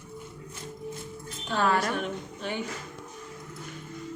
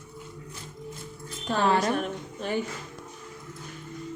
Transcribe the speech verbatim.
కారం